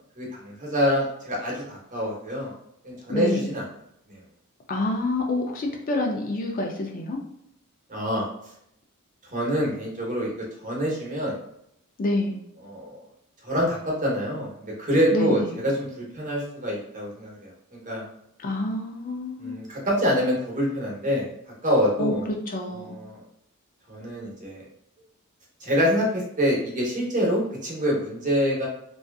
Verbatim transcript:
그 당사자랑 제가 아주 가까워서요. 그냥 전해 네. 주진 않아요. 네. 아. 어 혹시 특별한 이유가 있으세요? 아. 저는 개인적으로 이거 전해 주면 네. 어 저랑 가깝잖아요. 근데 그래도 네네. 제가 좀 불편할 수가 있다고 생각을 해요. 그러니까 아. 음 가깝지 않으면 더 불편한데 어 가까워도 그렇죠. 어 저는 이제 제가 생각했을 때 이게 실제로 그 친구의 문제가